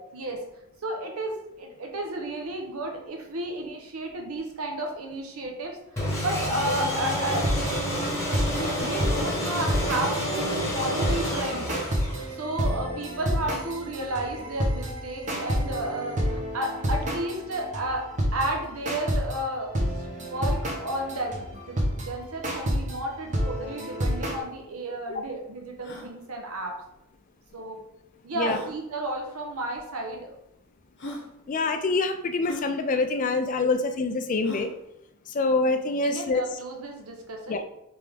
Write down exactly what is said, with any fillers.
Yes, so it is it, it is really good if we initiate these kind of initiatives, but uh, it have to follow these lines. So uh, people have to realize their mistakes and uh, uh, at least uh, add their uh, work on that themselves only, not totally depending on the uh, di- digital things and apps. So yeah, Yeah. these are all from my side. Yeah, I think you have pretty much summed up everything. I, I also feel the same way. So I think, We yes, can uh, let's, close this yeah. discussion.